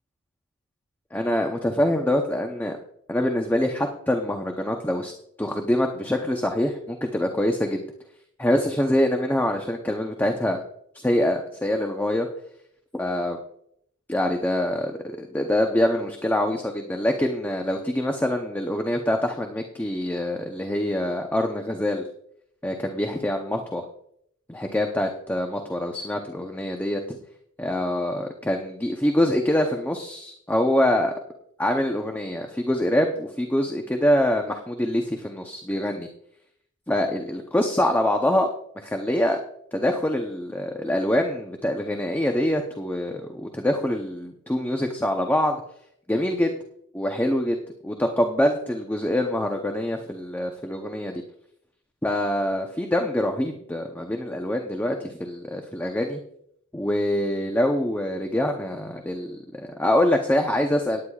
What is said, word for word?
انا متفاهم دوت، لان انا بالنسبه لي حتى المهرجانات لو استخدمت بشكل صحيح ممكن تبقى كويسه جدا. احنا بس عشان زهقنا منها وعلشان الكلمات بتاعتها سيئه سيئه للغايه. ف يعني ده ده, ده بيعمل مشكله عويصه جدا. لكن لو تيجي مثلا للاغنيه بتاعت احمد مكي، آه، اللي هي قرن غزال، آه، كان بيحكي عن مطوه. الحكايه بتاعت مطوه، لو سمعت الاغنيه ديت، آه، كان دي في جزء كده في النص. هو عامل الأغنية في جزء راب وفي جزء كده محمود الليثي في النص بيغني. فالقصة على بعضها مخلية تداخل ال- الألوان بتاع الغنائية ديت و- وتداخل التو ميوزكس على بعض جميل جدا وحلو جدا. وتقبلت الجزئية المهرجانية في ال- في الأغنية دي. ففي دمج رهيب ما بين الألوان دلوقتي في ال- في الأغاني. ولو رجعنا لل أقول لك صحيح، عايز أسأل